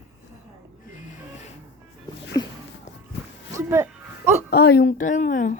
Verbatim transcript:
집에 어? 아 용 딸모야.